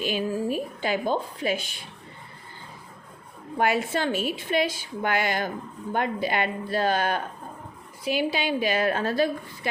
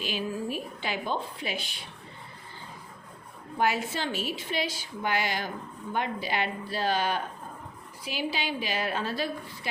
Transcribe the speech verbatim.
any type of flesh. While some eat flesh, but at the same time there are another